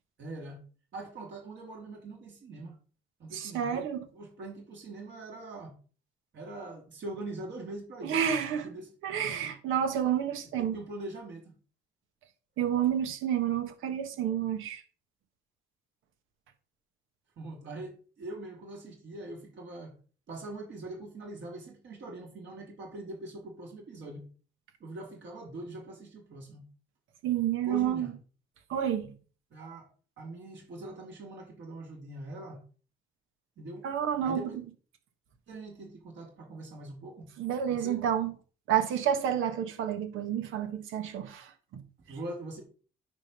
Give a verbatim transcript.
Era. Aqui, pronto, onde eu moro mesmo aqui não tem cinema. Não tem cinema. Sério? Hoje, pra gente ir pro cinema era, era se organizar dois meses pra ir. Nossa, eu amo ir no cinema. Tem um planejamento. Eu amo ir no cinema, não ficaria sem, eu acho. Eu mesmo, quando assistia, eu ficava... Passava um episódio, eu finalizava, e sempre tem uma historinha no final, né? Que pra aprender a pessoa pro próximo episódio. Eu já ficava doido já pra assistir o próximo. Sim, é. Ô, Juliana. Oi. A, a minha esposa, ela tá me chamando aqui pra dar uma ajudinha a ela. Entendeu? Oh, não. Aí depois a gente entra em contato pra conversar mais um pouco. Beleza, então. Assiste a série lá que eu te falei depois. Me fala o que, que você achou. Você...